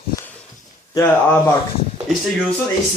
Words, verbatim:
Gel abi bak. İşte Yunus'un eşi.